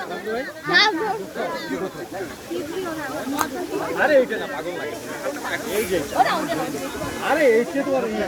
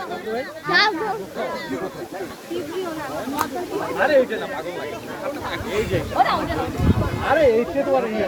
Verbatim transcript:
আরে এইটা না পাগল লাগে এই যে আরে এইটা তো আর